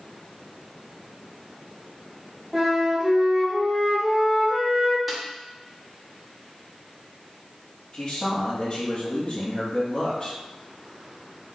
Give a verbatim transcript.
She saw that she was losing her good looks.